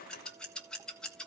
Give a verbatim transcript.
(no speech)